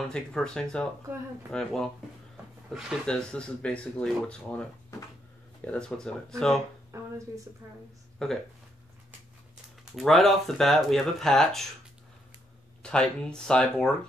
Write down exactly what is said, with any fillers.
Want to take the first things out? Go ahead. Alright, well, let's get this. This is basically what's on it. Yeah, that's what's in it. Okay. So I want it to be a surprise. Okay. Right off the bat, we have a patch. Titan Cyborg.